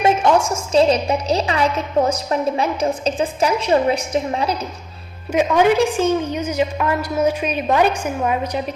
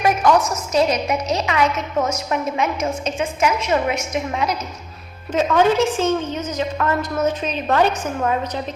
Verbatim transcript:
It also stated that A I could pose fundamental existential risks to humanity. We're already seeing the usage of armed military robotics in war, which are becoming